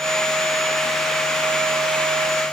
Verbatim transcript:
(no speech)